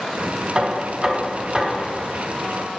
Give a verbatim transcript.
(no speech)